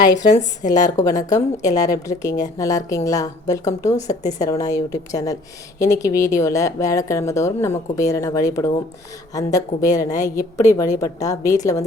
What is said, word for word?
Hi friends, எல்லாருக்கும் வணக்கம். எல்லோரும் எப்படி இருக்கீங்க? நல்லா இருக்கீங்களா? Welcome to Sakthi Saravana YouTube channel. இன்றைக்கி வீடியோவில் வியாழக்கிழமை தோறும் நம்ம குபேரனை வழிபடுவோம். அந்த குபேரனை எப்படி வழிபட்டால் வீட்டில் வந்து